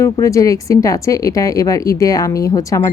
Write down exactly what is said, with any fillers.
উপরে যে রেক্সিনটা আছে এটা এবার ঈদে আমি হচ্ছে আমার